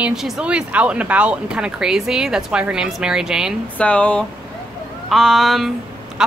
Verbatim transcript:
And she's always out and about and kind of crazy. That's why her name's Mary Jane. So, um,